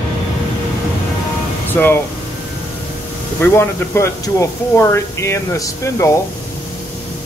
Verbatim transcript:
So if we wanted to put two oh four in the spindle,